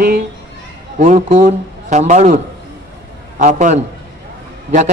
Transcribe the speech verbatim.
ओळखून सांभाळून आपण ज्या